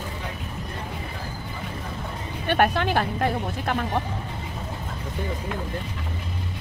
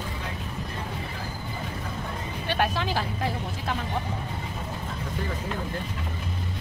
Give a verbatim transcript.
이거 발사믹 아닌가? 이거 뭐지? 까만 거? 발사믹 생겼는데?